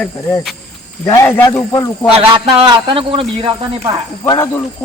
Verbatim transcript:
ઘરે જાય જા તું ઉપર લુકવા રાતના આવતા ને કોઈને બીર આવતા નહીં પા ઉપર તું લુકવા